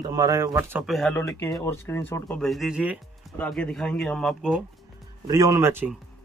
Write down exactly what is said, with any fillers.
तो हमारे व्हाट्सएप पे हेलो लिख के और स्क्रीनशॉट को भेज दीजिए और आगे दिखाएंगे हम आपको रियोन मैचिंग।